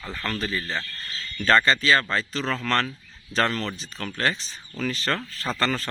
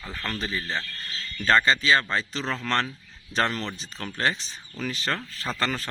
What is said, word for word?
আলহামদুলিল্লাহ। ডাকাতিয়া বাইতুর রহমান জামে মসজিদ কমপ্লেক্স উনিশশো সাতান্ন